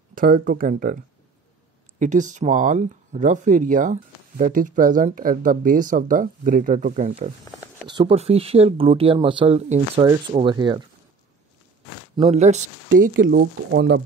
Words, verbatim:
Third trochanter. It is small, rough area that is present at the base of the greater trochanter. Superficial gluteal muscle inserts over here. Now let's take a look on the